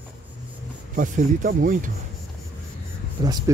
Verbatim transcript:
Facilita muito para as pessoas.